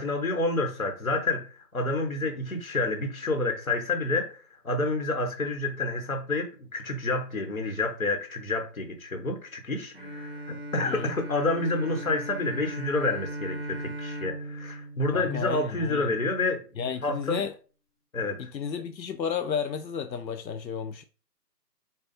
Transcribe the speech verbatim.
alıyor on dört saat. Zaten adamın bize iki kişi yani bir kişi olarak saysa bile adamın bize asgari ücretten hesaplayıp küçük job diye, mini job veya küçük job diye geçiyor bu. Küçük iş. Adam bize bunu saysa bile beş yüz lira vermesi gerekiyor tek kişiye. Burada Bak, bize altı yüz lira veriyor ve yani ikinize, hafta... evet. ikinize bir kişi para vermesi zaten baştan şey olmuş.